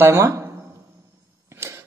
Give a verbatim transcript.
তাই মা?